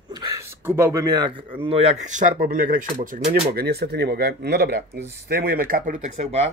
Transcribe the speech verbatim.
Skubałbym jak, no jak szarpałbym jak Reksio Boczek. No nie mogę, niestety nie mogę. No dobra, zdejmujemy kapelutek z łba.